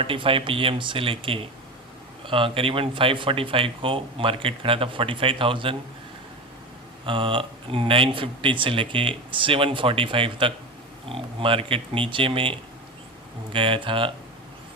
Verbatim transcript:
Forty five P M से लेके करीबन फाइव फोर्टी फाइव को मार्केट खड़ा था। Forty five thousand nine fifty से लेके सेवन फोर्टी फाइव तक मार्केट नीचे में गया था।